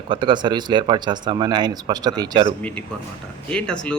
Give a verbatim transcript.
కొత్తగా సర్వీసులు ఏర్పాటు చేస్తామని ఆయన స్పష్టత ఇచ్చారు. మీ డిపో అన్నమాట. ఏంటి అసలు